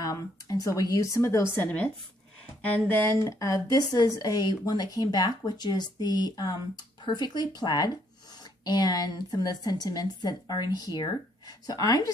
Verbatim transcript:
Um, and so we'll use some of those sentiments. And then uh, this is a one that came back, which is the um, Perfectly Plaid, and some of the sentiments that are in here. So I'm just